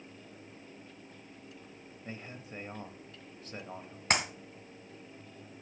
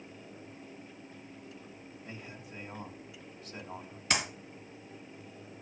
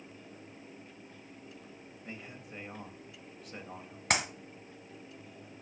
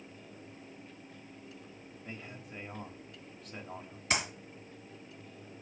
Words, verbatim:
"Mayhap they are," said Arthur.